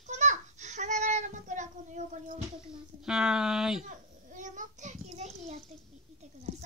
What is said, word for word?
この花柄の枕この横に置いときますね。はーい。この上もぜひやってみてください。